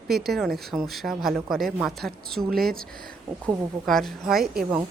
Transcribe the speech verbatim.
পেটের অনেক সমস্যা ভালো করে, মাথার চুলের খুব উপকার হয় এবং